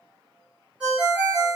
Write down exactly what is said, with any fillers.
(no speech)